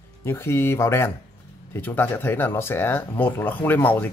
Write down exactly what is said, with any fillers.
Nhưng khi vào đèn thì chúng ta sẽ thấy là nó sẽ, một là nó không lên màu gì